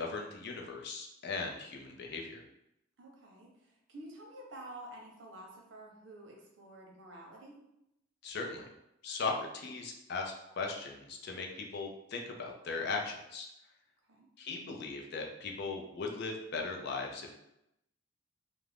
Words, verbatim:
govern the universe and human behavior. Okay. Can you tell me about any philosopher who explored morality? Certainly, Socrates asked questions to make people think about their actions. Okay. He believed that people would live better lives if